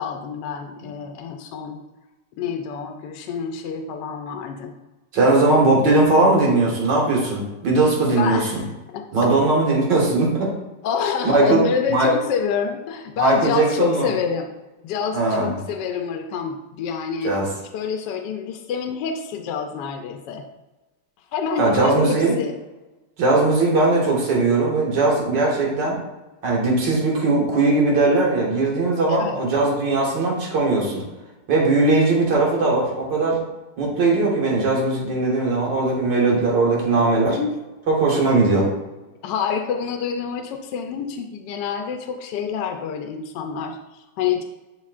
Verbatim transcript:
kaldım ben, eee, en son. Neydi o? Gülşen'in şeyi falan vardı. Sen o zaman Bob Dylan falan mı dinliyorsun? Ne yapıyorsun? Beatles mı Ben dinliyorsun? Madonna mı dinliyorsun? Michael, onları da çok Ma- seviyorum. Ben Michael caz Jackson çok mu? severim. Caz çok Ha, severim Arıkan. Yani caz. şöyle söyleyeyim, listemin hepsi caz neredeyse. Hemen Ha, hemen caz müziği. hepsi. Caz müziği ben de çok seviyorum. Ve caz gerçekten hani dipsiz bir kuyu, kuyu gibi derler ya. Girdiğin zaman Evet. o caz dünyasından çıkamıyorsun. Ve büyüleyici bir tarafı da var. O kadar mutlu ediyor ki beni caz müzik dinlediğim zaman oradaki melodiler, oradaki nameler çok hoşuma gidiyor. Harika, bunu duyduğuma çok sevindim çünkü genelde çok şeyler böyle insanlar. Hani